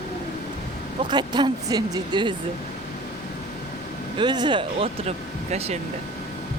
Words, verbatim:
Bu qayerdan sen deydi o'zi. O'zi o'tirib kashelda.